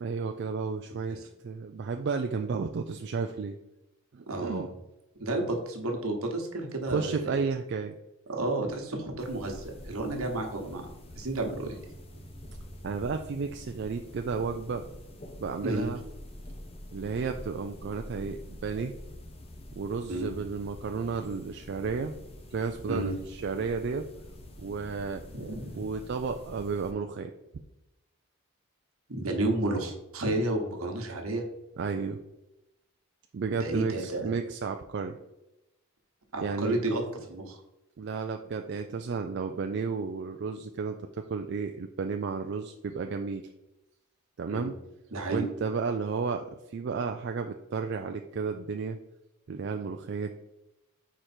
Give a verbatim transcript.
ايوه كده بقى وشوية. بحب بقى اللي جنبها بطاطس، مش عارف ليه. اه، لا البطاطس برضه، البطاطس كده كده تخش في اي يعني. حكاية. اه، تحسه خضار مهزأ، اللي هو انا جاي معاكم يا جماعه، عايزين تعملوا ايه؟ انا بقى في ميكس غريب كده، وجبة امم. بعملها، اللي هي بتبقى مكوناتها ايه، بانيه ورز امم. بالمكرونة الشعرية، اللي هي اسمها امم. الشعرية ديت، و... وطبق بيبقى ملوخية. بانيه وملوخيه ومكرونه شعريه؟ أيوة، ده بجد ايه ده ميكس ده ميكس عبقري. عبقري، دي يعني غلطه في المخ. لا لا بجد، يعني انت مثلا لو بانيه والرز كده، انت بتاكل ايه، البانيه مع الرز بيبقى جميل، تمام. امم. ده حقيقي. وانت بقى اللي هو في بقى حاجة بتطري عليك كده الدنيا، اللي هي الملوخية،